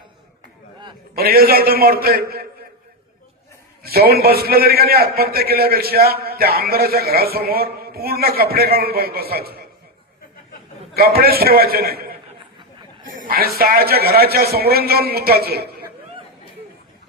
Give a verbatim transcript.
पण हे जातं मरतय. जाऊन बसलं जरी का नाही आत्महत्या केल्यापेक्षा त्या आमदाराच्या घरासमोर पूर्ण कपडे काढून बसायचे, कपडेच ठेवायचे नाही आणि सहाच्या घराच्या समोरून जाऊन मुताचं.